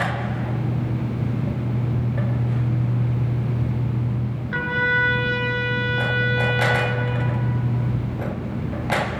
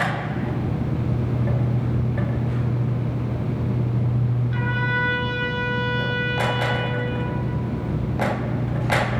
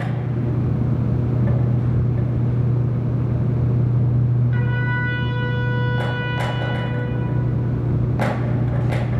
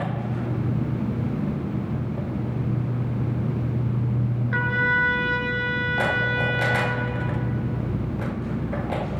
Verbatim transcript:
(no speech)